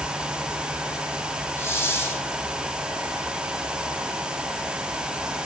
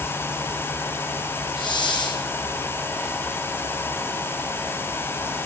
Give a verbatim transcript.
(no speech)